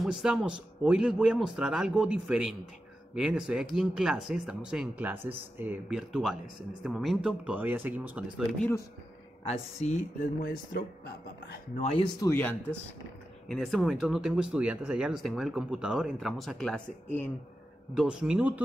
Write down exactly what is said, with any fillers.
¿Cómo estamos? Hoy les voy a mostrar algo diferente. Bien, estoy aquí en clase, estamos en clases eh, virtuales en este momento, todavía seguimos con esto del virus. Así les muestro, pa, pa, pa. No hay estudiantes, en este momento no tengo estudiantes allá, los tengo en el computador. Entramos a clase en dos minutos.